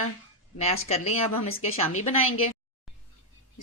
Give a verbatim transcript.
Mash कर लें। अब हम इसके शामी बनाएंगे।